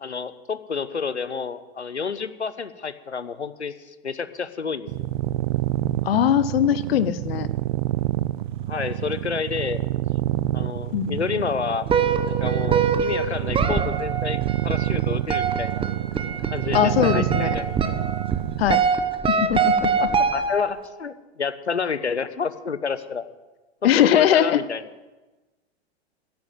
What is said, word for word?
あの、トップのプロでも、あの、よんじゅっパーセント入ったらもう本当にめちゃくちゃすごいんですよ。ああ、そんな低いんですね。はい、それくらいで、あの、緑間は、なんかもう意味わかんない、コート全体パラシュート打てるみたいな感じで、あ、そうですね。はい。あれは、やったなみたいな、ファースト部からしたら、ちょっとやったなみたいな。